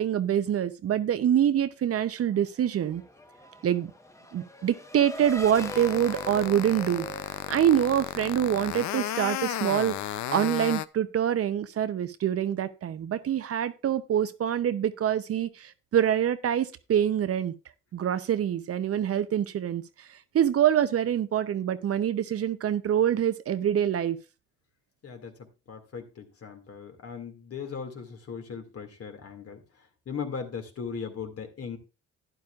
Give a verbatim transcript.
a business, but the immediate financial decision like dictated what they would or wouldn't do. I know a friend who wanted to start a small online tutoring service during that time, but he had to postpone it because he prioritized paying rent, groceries, and even health insurance. His goal was very important, but money decision controlled his everyday life. Yeah, that's a perfect example. And there's also a social pressure angle. Remember the story about the young